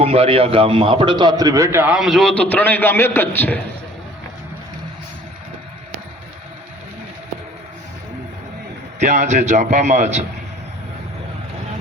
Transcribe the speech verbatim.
કુંભારિયા ગામમાં આપણે તો આ ત્રિભેટે આમ જુઓ તો ત્રણેય ગામ એક જ છે. ત્યાં જે ઝાંપામાં જ